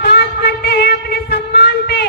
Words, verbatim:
बात करते हैं अपने सम्मान पे,